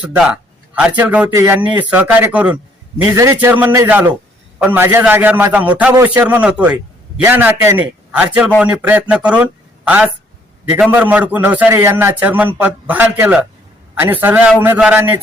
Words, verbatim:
सुद्धा हर्षल गवते यांनी सहकार्य करून मी जरी चेअरमन नाही झालो पण माझ्या जागेवर माझा मोठा भाऊ चेअरमन होतोय या नात्याने हर्षल भाऊनी प्रयत्न करून आज दिगंबर मडकू नवसारे यांना चेअरमन पद बहाल केलं आणि सर्व उमेदवारांनी